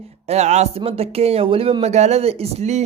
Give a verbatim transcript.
ee caasimadda Kenya waliba magaalada Islii